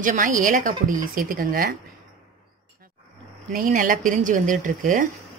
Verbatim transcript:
கொஞ்சமாக ஏலக்காய் பொடி சேர்த்துக்கங்க. நெய் நல்லா பிரிஞ்சு வந்துட்டு இருக்கு.